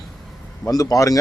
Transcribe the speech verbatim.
வந்து பாருங்கள்.